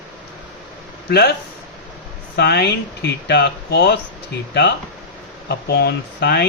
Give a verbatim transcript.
plus sine theta cos theta upon sine